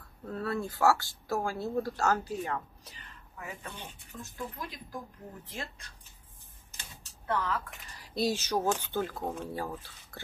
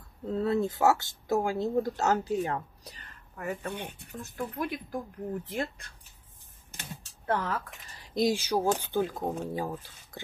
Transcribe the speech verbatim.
Но не факт, что они будут ампеля. Поэтому, ну, что будет, то будет. Так. И еще вот столько у меня вот